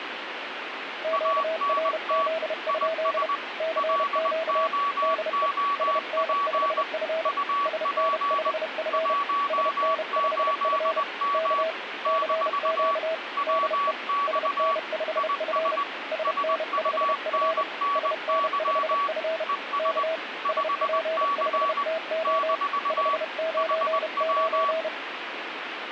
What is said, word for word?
(no speech)